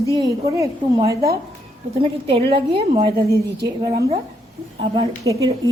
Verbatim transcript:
দিয়ে এই করে একটু ময়দা প্রথমে একটু তেল লাগিয়ে ময়দা দিয়ে দিয়েছি। এবার আমরা আবার কেকের